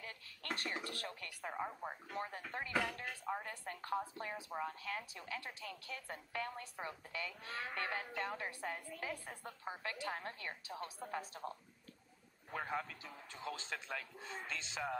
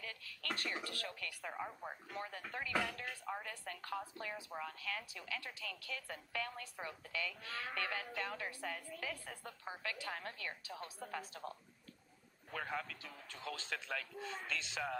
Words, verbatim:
each year to showcase their artwork. More than thirty vendors, artists, and cosplayers were on hand to entertain kids and families throughout the day. The event founder says this is the perfect time of year to host the festival. We're happy to, to host it like this uh,